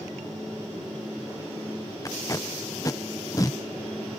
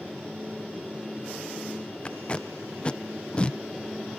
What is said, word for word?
(no speech)